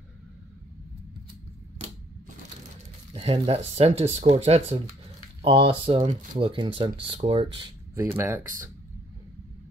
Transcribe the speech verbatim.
And that Centiskorch, that's an awesome looking Centiskorch V MAX.